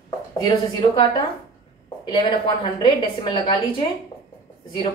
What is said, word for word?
zero से zero काटा, eleven upon hundred, decimal लगा लीजिए, जीरो